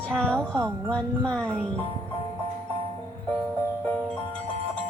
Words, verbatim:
เช้าของวันใหม่